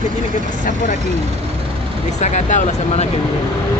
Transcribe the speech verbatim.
que tiene que pasar por aquí. Desacatado la semana que viene.